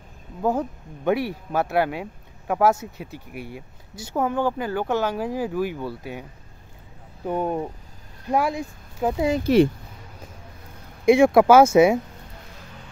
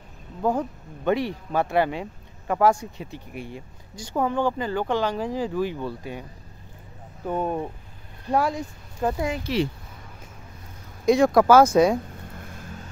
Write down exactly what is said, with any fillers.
बहुत बड़ी मात्रा में कपास की खेती की गई है, जिसको हम लोग अपने लोकल लैंग्वेज में रुई बोलते हैं। तो फिलहाल इस कहते हैं कि ये जो कपास है